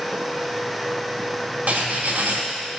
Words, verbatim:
(no speech)